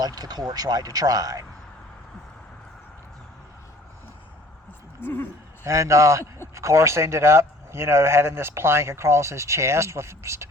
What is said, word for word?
like the court's right to try. And uh, of course ended up, you know, having this plank across his chest with